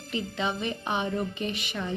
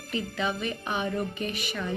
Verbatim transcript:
ಹುಟ್ಟಿದ್ದಾವೆ ಆರೋಗ್ಯಶಾಲಿ.